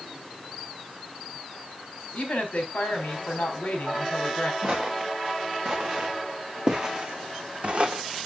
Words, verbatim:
Even if they fire me for not waiting until the draft.